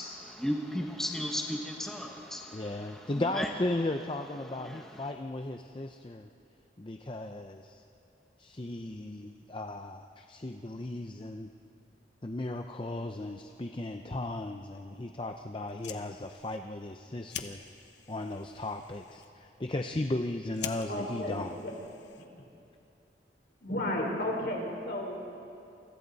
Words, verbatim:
You people still speak in tongues. Yeah. The guy's sitting here talking about he's fighting with his sister because she uh, she believes in the miracles and speaking in tongues, and he talks about he has a fight with his sister on those topics because she believes in those and he don't. Right. Okay. So